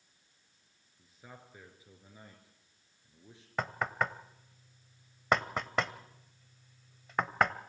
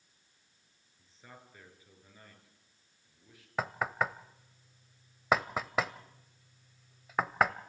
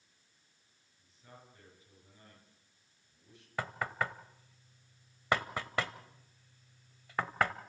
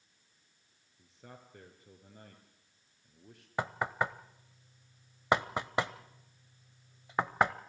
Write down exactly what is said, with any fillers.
He sat there till the night and wished